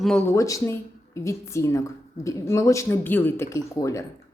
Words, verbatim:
молочний відтінок, молочно-білий такий колір.